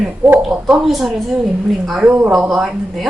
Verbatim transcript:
그리고 어떤 회사를 세운 인물인가요? 라고 나와 있는데요.